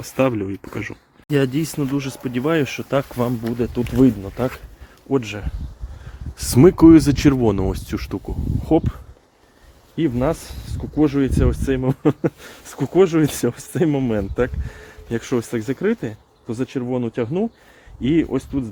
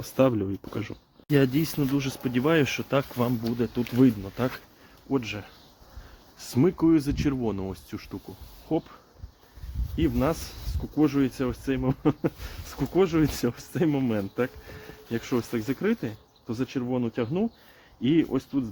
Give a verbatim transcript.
Ставлю і покажу. Я дійсно дуже сподіваюся, що так вам буде тут видно, так? Отже, смикую за червону ось цю штуку. Хоп. І в нас скукожується ось цей момент. скукожується ось цей момент, так? Якщо ось так закрити, то за червону тягну. І ось тут